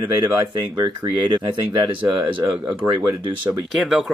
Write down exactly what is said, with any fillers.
innovative, I think, very creative. I think that is a, is a, a great way to do so. But you can't Velcro